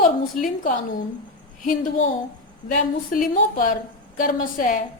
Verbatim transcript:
और मुस्लिम कानून हिंदुओं व मुस्लिमों पर क्रमशः